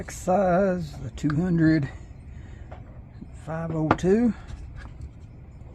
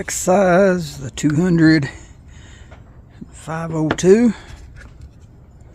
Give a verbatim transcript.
Size the two hundred five oh two.